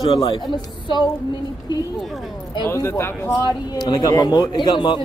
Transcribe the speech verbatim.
Your life. I mean, so many people, and we were partying. And I got my mo it got my